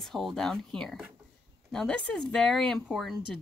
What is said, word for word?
hole down here. Now this is very important to